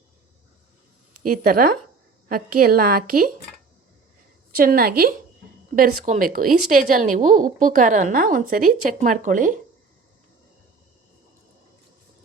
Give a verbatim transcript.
ಈ ಥರ ಅಕ್ಕಿ ಎಲ್ಲ ಹಾಕಿ ಚೆನ್ನಾಗಿ ಬೆರೆಸ್ಕೊಬೇಕು. ಈ ಸ್ಟೇಜಲ್ಲಿ ನೀವು ಉಪ್ಪು ಖಾರವನ್ನು ಒಂದು ಸರಿ ಚೆಕ್ ಮಾಡ್ಕೊಳ್ಳಿ.